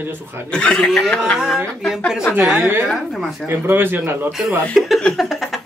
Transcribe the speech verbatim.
dio su jale. Sí, va, bien personal, acá, demasiado. Bien profesional, ¿no? El vato.